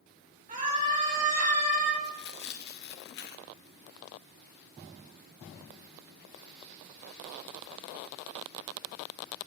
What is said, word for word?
(no speech)